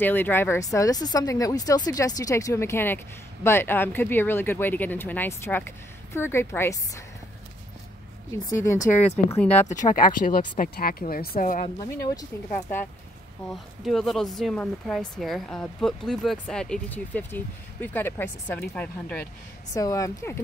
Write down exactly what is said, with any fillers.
daily driver. So this is something that we still suggest you take to a mechanic, but um, could be a really good way to get into a nice truck for a great price. You can see the interior has been cleaned up. The truck actually looks spectacular. So um, let me know what you think about that. I'll do a little zoom on the price here. Uh, Blue Book's at eighty-two fifty. We've got it priced at seventy-five hundred. So um, yeah.